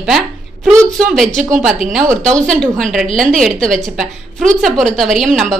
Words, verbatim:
இப்போ ஃப்ரூட்ஸும் வெஜ்ஜுக்கும் பார்த்தீங்கன்னா ஒரு தௌசண்ட் டூ ஹண்ட்ரட்லேருந்து எடுத்து வச்சுப்பேன். ஃப்ரூட்ஸை பொறுத்தவரையும் நம்ம